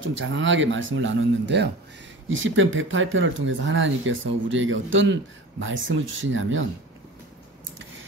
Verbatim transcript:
좀 장황하게 말씀을 나눴는데요. 이 시편 백팔 편을 통해서 하나님께서 우리에게 어떤 말씀을 주시냐면